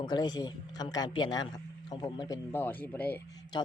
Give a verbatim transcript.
ผมก็เลยสิทำการเปลี่ยนน้ำครับของผมมันเป็นบ่อที่บ่ได้เจาะ